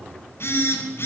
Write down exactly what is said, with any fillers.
(no speech)